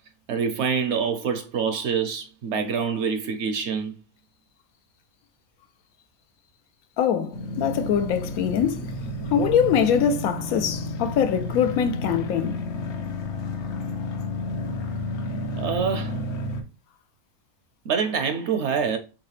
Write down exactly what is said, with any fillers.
refined offers process, background verification. Oh, that's a good experience. How would you measure the success of a recruitment campaign? Uh, by the time to hire,